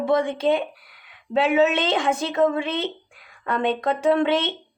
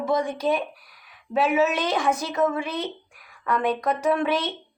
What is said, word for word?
ರುಬ್ಬೋದಕ್ಕೆ ಬೆಳ್ಳುಳ್ಳಿ, ಹಸಿ ಕೊಬ್ಬರಿ, ಆಮೇಲೆ ಕೊತ್ತಂಬರಿ,